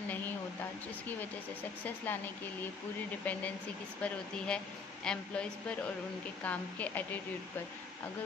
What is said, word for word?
नहीं होता, जिसकी वजह से सक्सेस लाने के लिए पूरी डिपेंडेंसी किस पर होती है, एम्प्लॉयज़ पर और उनके काम के एटीट्यूड पर। अगर